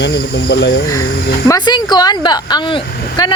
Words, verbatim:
Ano itong balayong? Basing kuan ba ang kana